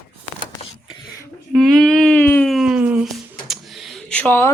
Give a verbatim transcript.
Hmm. Şu an